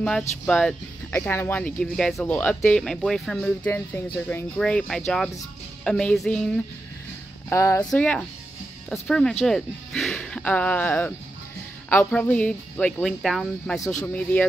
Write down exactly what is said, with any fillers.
much, but I kind of wanted to give you guys a little update. My boyfriend moved in, things are going great, my job's amazing, uh, so yeah, that's pretty much it. uh, I'll probably like link down my social media